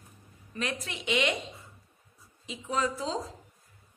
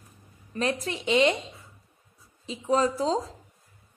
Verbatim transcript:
Matrix A equal to